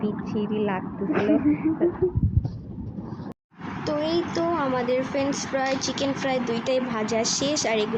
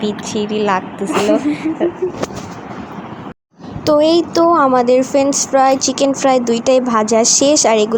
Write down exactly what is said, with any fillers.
পিচ্ছিরি লাগতেছিল। তো এই তো আমাদের ফ্রেঞ্চ ফ্রাই চিকেন ফ্রাই দুইটাই ভাজা শেষ, আর এগুলো